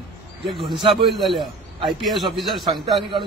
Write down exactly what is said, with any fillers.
जे घणसां बैल जाल्या आयपीएस ऑफिसर सांगता आनी